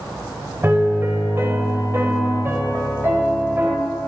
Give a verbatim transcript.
(no speech)